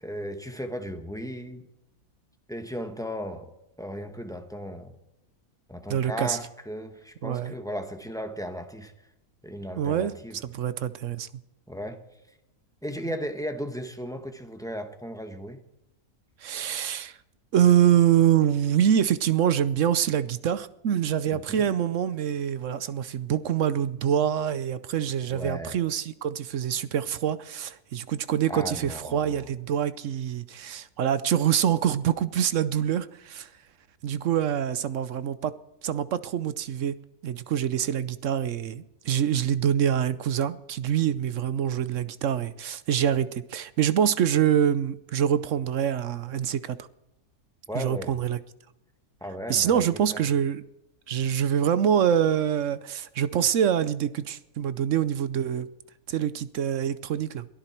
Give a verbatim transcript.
Euh, tu fais pas du bruit et tu entends euh, rien que dans ton, dans ton Dans le casque. casque. Je pense que Ouais. voilà, c'est une alternative. Une Ouais, alternative. ça pourrait être intéressant. Ouais. Et il y a des- il y a d'autres instruments que tu voudrais apprendre à jouer? Euh, oui, effectivement, j'aime bien aussi la guitare. Hmm, J'avais appris à un Mhm. moment, mais voilà, ça m'a fait beaucoup mal aux doigts. Et après, j'ai- j'avais appris Ouais. aussi quand il faisait super froid. Et du coup, tu connais, quand Ah il fait froid, il y a les non. doigts qui, voilà, tu ressens encore beaucoup plus la douleur. Du coup, euh, ça m'a vraiment pas, ça m'a pas trop motivé. Et du coup, j'ai laissé la guitare et j'ai- je l'ai donné à un cousin qui, lui, aimait vraiment jouer de la guitare et j'ai arrêté. Mais je pense que je, je reprendrai à un de ces quatre. Ouais, Je ouais. reprendrai la guitare. Ah ouais, Et non, sinon, la je pense que guitare. je, je, je vais vraiment, euh, je pensais à l'idée que tu, tu m'as donnée au niveau de, tu sais, le kit euh, électronique là.